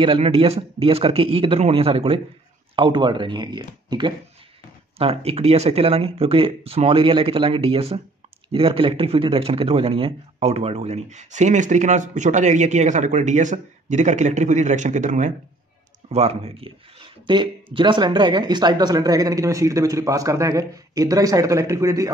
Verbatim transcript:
ये लै लेना डी एस डी एस करके ई किधर होनी है सारे को आउटवर्ड रहनी हैगी है ठीक है। तो एक डी एस इतने लै लाँगे क्योंकि समॉल एरिया लैके चलांगे डी एस जिहदे करके इलैक्ट्रिक फील्ड की डायरैक्शन किधर हो जानी है आउटवर्ड हो जानी। सेम इस तरीके नाल छोटा जिहा एरिया की है सारे को डी एस जिहदे करके इलैक्ट्रिक फील्ड की डायरैक्शन किधर है वार में हैगी है। तो जिहड़ा सिलेंडर है इस टाइप का सिलेंडर है यानी कि जिवें सीट के पास करता है इधर ही साइड तो इलैक्ट्रिक फील्ड की